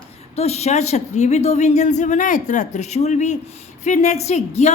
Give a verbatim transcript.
तो श क्षत्रिय भी दो व्यंजन से बना है, त्रा त्रिशूल भी। फिर नेक्स्ट है ज्ञ